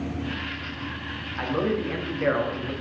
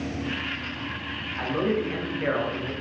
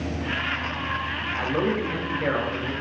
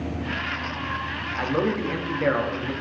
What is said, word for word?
I loaded the empty barrel into